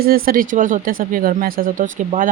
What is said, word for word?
जैसे रिचुअल्स होते हैं सबके घर में, ऐसा होता है। उसके बाद